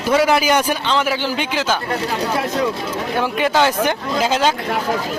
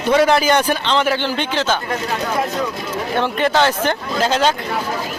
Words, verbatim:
ধরে দাঁড়িয়ে আছেন আমাদের একজন বিক্রেতা এবং ক্রেতা এসছে, দেখা যাক